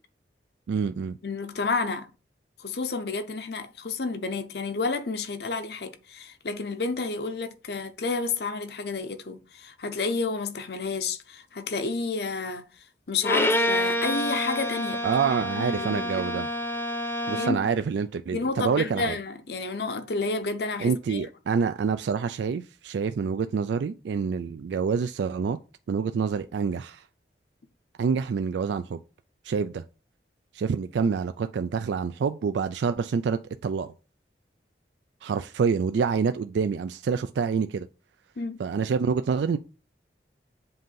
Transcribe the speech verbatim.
امم. من مجتمعنا، خصوصا بجد ان احنا خصوصا البنات، يعني الولد مش هيتقال عليه حاجة، لكن البنت هيقول لك هتلاقيها بس عملت حاجة ضايقته، هتلاقيه هو ما استحملهاش، هتلاقيه آه، مش عارف آه، اي حاجة تانية. اه عارف انا الجو ده. بص انا دي عارف اللي انت بتقوليه دي ده. طب نقطة اقول لك بجد، على حاجه. يعني من النقط اللي هي بجد انا بحس انت ان هي. انا انا بصراحه شايف شايف من وجهه نظري ان الجواز الصالونات من وجهه نظري انجح. انجح من جواز عن حب. شايف ده. شايف ان كم علاقات كانت داخله عن حب وبعد شهر بس انترنت اتطلقوا حرفيا، ودي عينات قدامي، امثله شفتها عيني كده. مم. فانا شايف من وجهه نظري